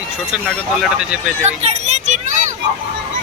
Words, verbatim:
ছোট নাগরদোলাটাতে চেপেছে।